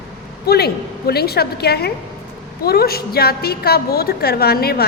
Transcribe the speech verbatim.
Pulling, pulling शब्द क्या है? पुरुष जाति का बोध करवाने वाला